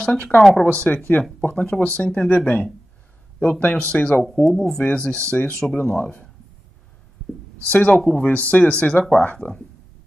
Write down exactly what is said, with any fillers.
bastante calma para você aqui. O importante é você entender bem. Eu tenho seis ao cubo vezes seis sobre nove. seis ao cubo vezes seis é seis à quarta.